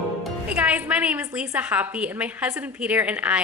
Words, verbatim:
Hey guys, my name is Lisa Hoppy, and my husband Peter and I